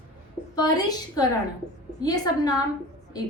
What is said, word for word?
परिष्करण, ये सब नाम एक